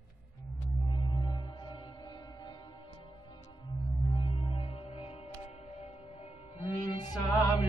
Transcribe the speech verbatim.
Minsan